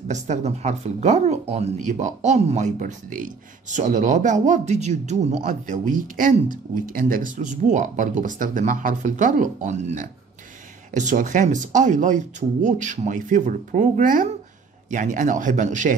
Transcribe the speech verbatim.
بستخدم حرف الجر on، يبقى on my birthday. السؤال الرابع what did you do نقط the weekend. weekend اجازة الأسبوع، برضو بستخدم مع حرف الجر on. السؤال الخامس I like to watch my favorite program، يعني أنا أحب أن أشاهد